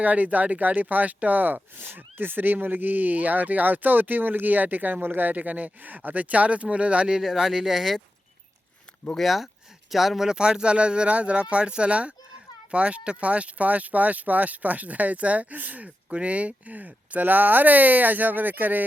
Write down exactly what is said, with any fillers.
गाडी गाडी गाडी फास्ट. तिसरी मुलगी या ठिकाणी, चौथी मुलगी या ठिकाणी, मुलगा या ठिकाणी. आता चारच मुलं झालेली राहिलेली आहेत. बघूया चार मुलं. फास्ट झाला जरा जरा फास्ट झाला. Fast fast fast fast fast fast जायचं आहे कुणी. चला अरे अशा प्रकारे